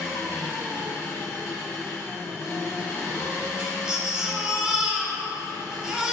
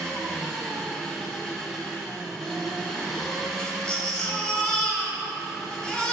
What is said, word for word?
(no speech)